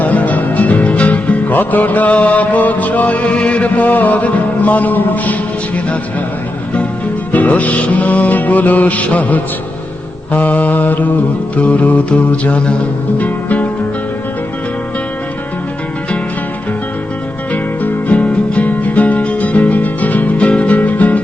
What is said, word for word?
কতটা বছরের পর মানুষ চেনা যায়, প্রশ্নগুলো সহজ আর উত্তর তো জানা।